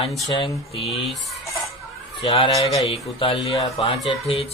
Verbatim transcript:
पाँच छंग तीस, चार आएगा, एक उतार लिया, पाँच अट्ठे